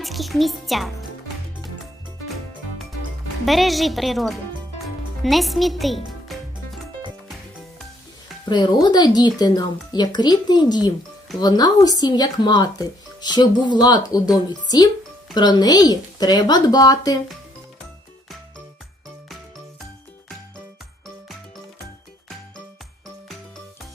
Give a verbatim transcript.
громадських місцях. Бережи природу, не сміти. Природа, діти, нам, як рідний дім, вона усім, як мати. Щоб був лад у домі цім, про неї треба дбати.